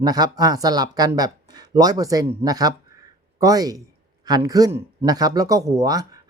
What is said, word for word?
นะครับอ่าสลับกันแบบ ร้อยเปอร์เซ็นต์ นะครับก้อยหันขึ้นนะครับแล้วก็หัว